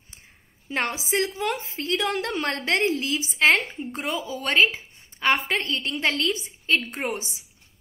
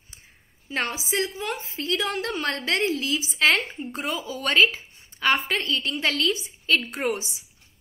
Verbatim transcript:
Now, silkworm feed on the mulberry leaves and grow over it. After eating the leaves, it grows.